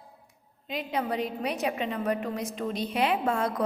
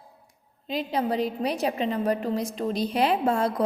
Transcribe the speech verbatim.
unit number eight में chapter number two में story है बाघ